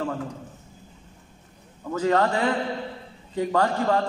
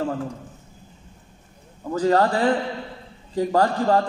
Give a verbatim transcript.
मालूम है। मुझे याद है कि एक बात की बात